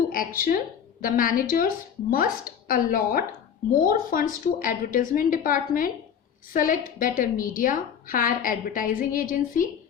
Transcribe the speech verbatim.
to action, the managers must allot more funds to advertisement department, select better media, hire advertising agency,